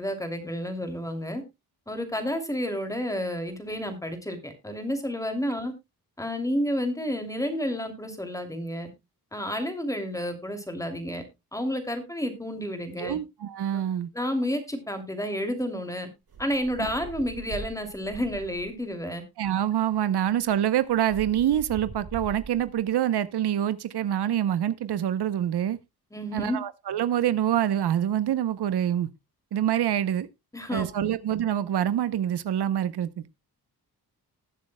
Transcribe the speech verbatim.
அதான் கதைகள்லாம் சொல்லுவாங்க. ஒரு கதாசிரியரோட இதுவே நான் படிச்சிருக்கேன். அவர் என்ன சொல்லுவாருன்னா, அ நீங்க வந்து நிறங்கள்லாம் கூட சொல்லாதீங்க. அ அளவுகள் கூட சொல்லாதீங்க. அவங்கள கற்பனைய தூண்டி விடுங்க. ஏன்? ஆ. நான் முயற்சிப்பேன் அப்படிதான் எழுதணும்னு. ஆனா என்னோட ஆர்வ மிகுதியால நான் சில நேரங்கள்ல எழுதிடுவேன். ஆமாமா. நானும் சொல்லவே கூடாது. நீயே சொல்லு பார்க்கலாம். உனக்கு என்ன பிடிக்குதோ அந்த இடத்துல நீ யோசிச்சுக்க. நானும் என் மகன்கிட்ட சொல்றது உண்டு. ஆனா ம்ஹ்ம். நம்ம சொல்லும்போது என்னவோ அது அது வந்து நமக்கு ஒரு இது மாரி ஆயிடுது. அது ஆமா. சொல்லும்போது நமக்கு வரமாட்டேங்குது சொல்லாம இருக்கிறதுக்கு.